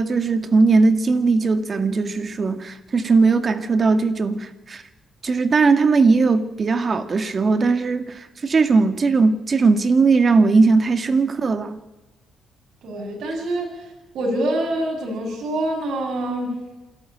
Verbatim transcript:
就是童年的经历，就咱们就是说，就是没有感受到这种，就是当然他们也有比较好的时候，但是就这种这种这种经历让我印象太深刻了。对，但是我觉得怎么说呢？